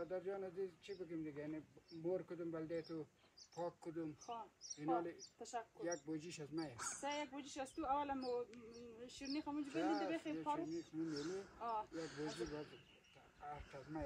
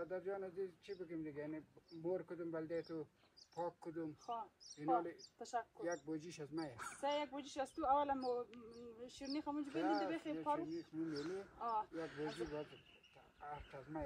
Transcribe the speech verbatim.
Darcan adı çipekim de yani mor kudum balde tu pak kudum. Ha. İnali. Teşekkür. Yak bojiş asmaya. Sen yak bojiş astu awala mo şirni khamun jibin de bexir karu. Şirni khamun yeli. Yak bojiş baz asmaya.